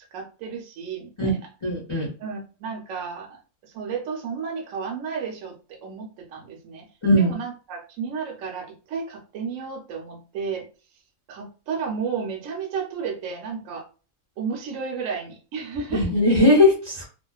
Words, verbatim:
使ってるし、みうん、たいな。うん、うん、うん、なんか、それとそんなに変わんないでしょって思ってたんですね。でもうん、なんか気になるから一回買ってみようって思って、買ったらもうめちゃめちゃ取れて、なんか面白いぐらいに。ええ